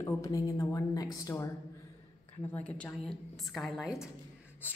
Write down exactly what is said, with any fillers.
opening in the one next door, kind of like a giant skylight.